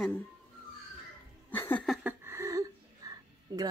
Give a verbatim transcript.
Grabe.